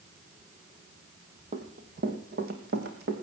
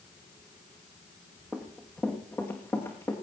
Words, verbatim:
(no speech)